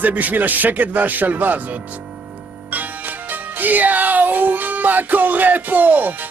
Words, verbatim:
זה בשביל השקט והשלווה הזאת. יאו, מה קורה פה?